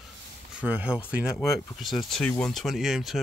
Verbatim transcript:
for a healthy network, because they're two one twenty ohm terminals.